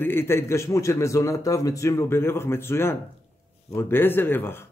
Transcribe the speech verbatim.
את ההתגשמות של מזונותיו מצויים לו ברווח מצוין. ועוד באיזה רווח?